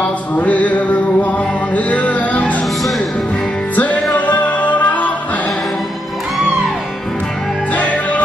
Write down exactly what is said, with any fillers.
For everyone here, and she said, take a load off man, take a